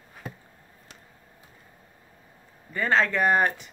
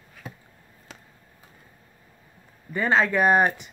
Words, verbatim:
Then I got